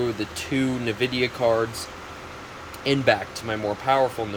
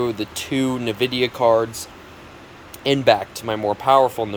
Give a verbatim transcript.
the two NVIDIA cards and back to my more powerful